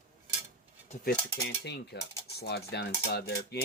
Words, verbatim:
to fit the canteen cup. Slides down inside there. If you